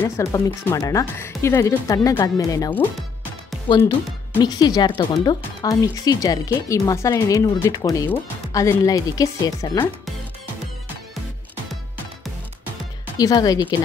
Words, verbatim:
ಸ್ವಲ್ಪ ಮಿಕ್ಸ್ ಮಾಡೋಣ. ಇವಾಗ ಇದು ತಣ್ಣಗಾದ್ಮೇಲೆ ನಾವು ಒಂದು ಮಿಕ್ಸಿ ಜಾರ್ ತೊಗೊಂಡು ಆ ಮಿಕ್ಸಿ ಜಾರ್ಗೆ ಈ ಮಸಾಲೆ ಏನು ಹುರಿದಿಟ್ಕೊಂಡಿವು ಅದನ್ನೆಲ್ಲ ಇದಕ್ಕೆ ಸೇರಿಸೋಣ. ಇವಾಗ ಇದಕ್ಕೆ